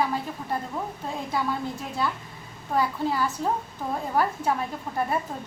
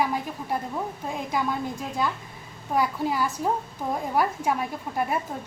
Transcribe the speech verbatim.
জামাইকে ফোঁটা দেবো। তো এটা আমার মেজো যা, তো এখনই আসলো, তো এবার জামাইকে ফোঁটা দেয়। তো